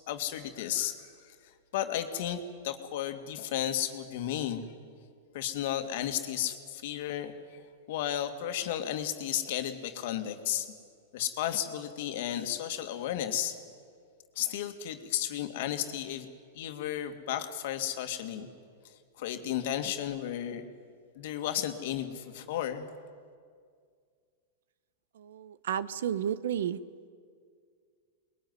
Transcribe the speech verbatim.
absurdities. But I think the core difference would remain. Personal honesty is freer, while professional honesty is guided by context, responsibility, and social awareness. Still, could extreme honesty ev- ever backfire socially, creating tension where there wasn't any before? Oh, absolutely.